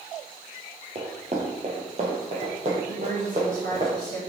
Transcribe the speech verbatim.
Emergency instructor said